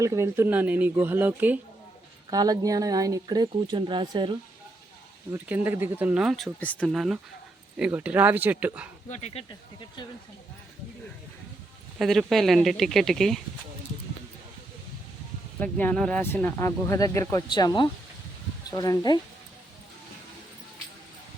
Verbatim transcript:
వెళ్తున్నాను నేను ఈ గుహలోకి. కాలజ్ఞానం ఆయన ఇక్కడే కూర్చొని రాశారు. ఇప్పుడు కిందకి దిగుతున్నా, చూపిస్తున్నాను. ఇగోటి రావి చెట్టు, పది రూపాయలండి టికెట్కి. జ్ఞానం రాసిన ఆ గుహ దగ్గరకు వచ్చాము. చూడండి,